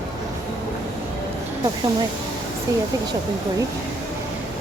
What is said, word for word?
সবসময় সিয়া থেকে শপিং করি।